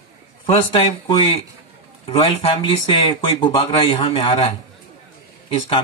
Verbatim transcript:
first time कोई royal family से कोई बुबागरा यहाँ में आ रहा है इस काम